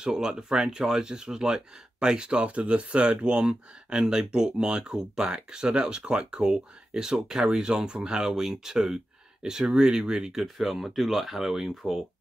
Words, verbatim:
sort of like the franchise. This was like based after the third one, and they brought Michael back, so that was quite cool. It sort of carries on from Halloween two. It's a really, really good film. I do like Halloween four.